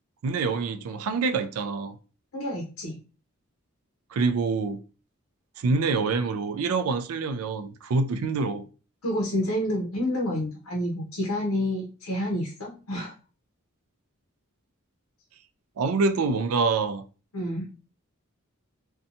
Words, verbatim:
근데 영이 좀 한계가 있잖아. 한계가 있지. 그리고 국내 여행으로 일억 원 쓰려면 그것도 힘들어. 그거 진짜 힘든, 힘든 거 인정. 아니, 뭐, 기간에 제한이 있어? 아무래도 뭔가 응.